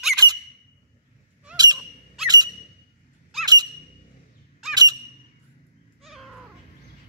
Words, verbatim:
(no speech)